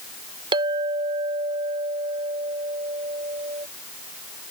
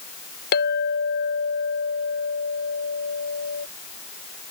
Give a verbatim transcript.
(no speech)